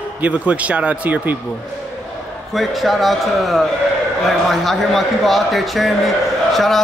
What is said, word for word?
Give a quick shout out to your people. Quick shout out to uh, like my, I hear my people out there cheering me. Shout out.